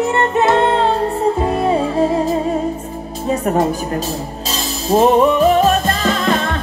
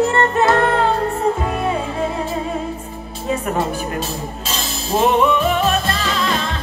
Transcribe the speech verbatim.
Bine vreau să trăiesc. Ia să vă aud și pe bune.